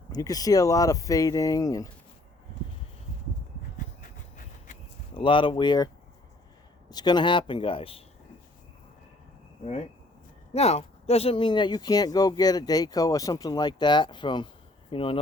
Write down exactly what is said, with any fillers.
You can see a lot of fading and a lot of wear. It's going to happen, guys. All right. Now, doesn't mean that you can't go get a Dayco or something like that from, you know, another